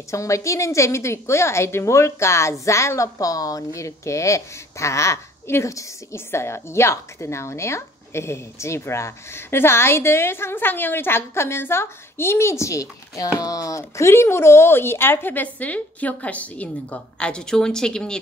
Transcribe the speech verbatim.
정말 뛰는 재미도 있고요. 아이들 뭘까? xylophone 이렇게 다 읽어줄 수 있어요. yuck도 나오네요. 에, zebra. 그래서 아이들 상상력을 자극하면서 이미지, 어, 그림으로 이 알파벳을 기억할 수 있는 거 아주 좋은 책입니다.